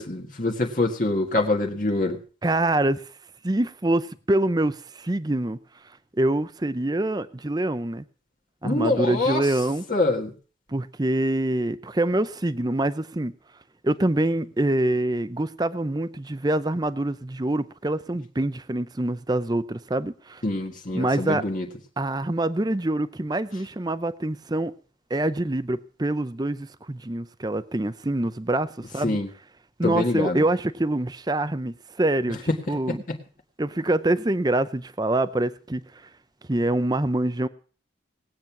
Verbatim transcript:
se você fosse o Cavaleiro de Ouro? Cara, se fosse pelo meu signo, eu seria de leão, né? Armadura de leão, Nossa! porque porque é o meu signo, mas assim, eu também eh, gostava muito de ver as armaduras de ouro, porque elas são bem diferentes umas das outras, sabe? Sim, sim, elas são Mas bem a, bonitas. a armadura de ouro que mais me chamava a atenção é a de Libra, pelos dois escudinhos que ela tem assim nos braços, sabe? Sim, tô bem Nossa, eu, eu ligado. acho aquilo um charme, sério. Tipo, eu fico até sem graça de falar, parece que, que é um marmanjão